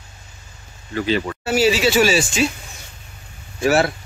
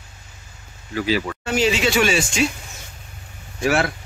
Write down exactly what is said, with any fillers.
লুকিয়ে পড়ে। আমি এদিকে চলে এসেছি, এবার